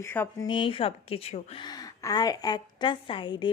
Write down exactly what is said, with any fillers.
সব নিয়েই সব কিছু। আর একটা সাইডে